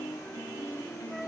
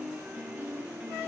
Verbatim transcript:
(no speech)